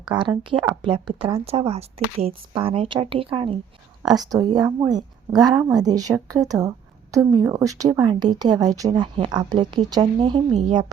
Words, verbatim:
कारण की आपल्या पितरांचा वास तिथेच पाण्याच्या ठिकाणी असतो. यामुळे घरामध्ये शक्यतो तुम्ही उष्टी भांडी ठेवायची नाही. आपले किचन नेहमी या